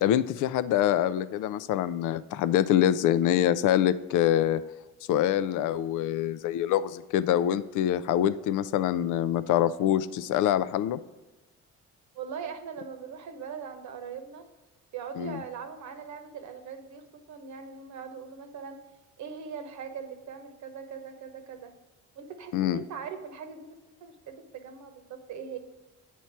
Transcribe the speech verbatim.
طب انت في حد قبل كده مثلا التحديات اللي هي الذهنية سألك آه، سؤال او آه، زي لغز كده، وانت حاولتي مثلا ما تعرفوش تسألي على حله؟ والله احنا لما بنروح البلد عند قرايبنا بيقعدوا امم. يلعبوا معانا لعبة الألغاز دي، خصوصا يعني ان هم يقعدوا يقولوا مثلا ايه هي الحاجة اللي بتعمل كذا كذا كذا كذا، وانت تحس ان انت امم. عارف الحاجة دي بس انت مش قادر تجمع بالظبط ايه هي.